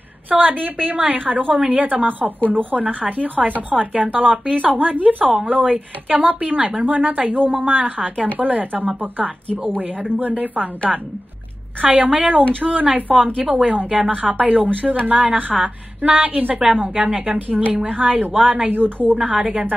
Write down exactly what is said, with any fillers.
สวัสดีปีใหม่ค่ะทุกคนวันนี้จะมาขอบคุณทุกคนนะคะที่คอยซัพพอร์ตแกมตลอดปีสองพันยี่สิบสองเลยแกมว่าปีใหม่เพื่อนๆน่าจะยุ่งมากๆนะคะแกมก็เลยจะมาประกาศ giveaway ให้เพื่อนๆได้ฟังกันใครยังไม่ได้ลงชื่อในฟอร์ม giveaway ของแกมนะคะไปลงชื่อกันได้นะคะหน้า Instagram ของแกมเนี่ยแกมทิ้งลิงก์ไว้ให้หรือว่าใน YouTube นะคะเดี๋ยวแกมจะ